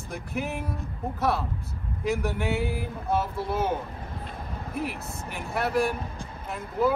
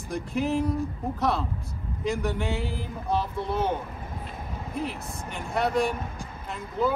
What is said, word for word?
the King who comes in the name of the Lord. Peace in heaven and glory.